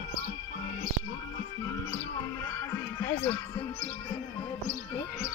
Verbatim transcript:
Así.